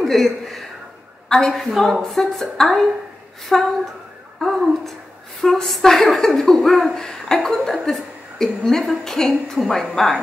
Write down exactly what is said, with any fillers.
I thought no. that I found out first time in the world. I couldn't understand. It never came to my mind.